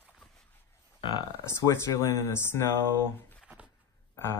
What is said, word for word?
uh, Switzerland in the snow. Uh,